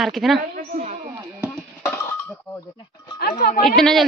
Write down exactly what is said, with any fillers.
मार के थे ना इतना जल्दी